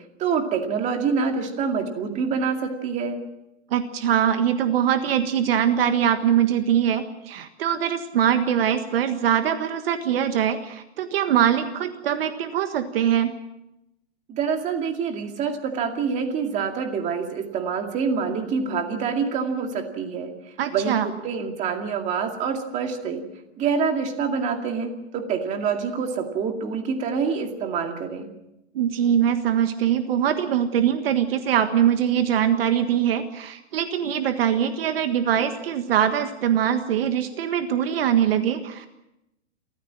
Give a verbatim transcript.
तो टेक्नोलॉजी ना रिश्ता मजबूत भी बना सकती है। अच्छा, ये तो बहुत ही अच्छी जानकारी आपने मुझे दी है। तो अगर स्मार्ट डिवाइस पर ज्यादा भरोसा किया जाए, तो क्या मालिक खुद कम एक्टिव हो सकते हैं? दरअसल देखिए, रिसर्च बताती है कि ज्यादा डिवाइस इस्तेमाल से मालिक की भागीदारी कम हो सकती है। वहीं अच्छा, कुत्ते इंसानी आवाज और स्पर्श से गहरा रिश्ता बनाते हैं, तो टेक्नोलॉजी को सपोर्ट टूल की तरह ही इस्तेमाल करें। जी मैं समझ गई। बहुत ही बेहतरीन तरीके से आपने मुझे ये जानकारी दी है। लेकिन ये बताइए कि अगर डिवाइस के ज्यादा इस्तेमाल से रिश्ते में दूरी आने लगे,